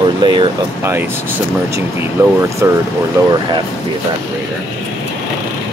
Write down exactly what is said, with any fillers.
or layer of ice submerging the lower third or lower half of the evaporator.